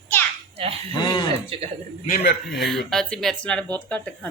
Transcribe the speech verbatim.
ਨਹੀਂ ਮਿਰਚ ਨਹੀਂ ਹੈਗੀ। ਅਸੀਂ ਮਿਰਚ ਨਾਲ ਬਹੁਤ ਘੱਟ ਖਾਂਦੇ।